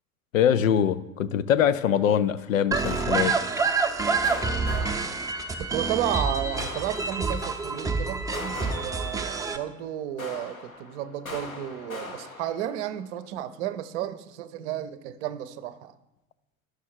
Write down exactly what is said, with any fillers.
يا جو، كنت بتتابع ايه في رمضان؟ افلام، مسلسلات؟ كنت بتابع يعني تابعت كام مسلسل حلوين كده فاهم وبرضه كنت مظبط برضه. بس حاليا يعني ما اتفرجتش على افلام، بس هو المسلسلات اللي هي اللي كانت جامده الصراحه.